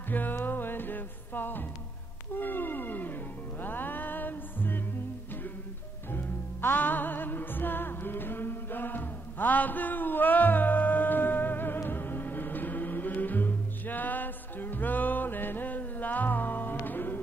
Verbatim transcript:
going to fall. Ooh, I'm sitting on top of the world, just rolling along.